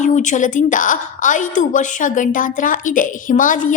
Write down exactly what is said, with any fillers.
ವಾಯುಜಲದಿಂದ ಐದು ವರ್ಷ ಗಂಡಾಂತರ ಇದೆ. ಹಿಮಾಲಯ